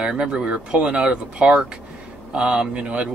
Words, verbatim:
I remember we were pulling out of a park. Um, you know, I'd